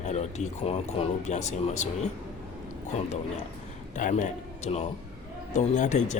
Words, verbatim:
အဲ့တော့ဒီခွန်ခွန်လို့ပြန်ဆင်းမှာဆိုရင်ခွန်သုံးညဒါပေမဲ့ကျွန်တော်သုံးညထိတ်ကြ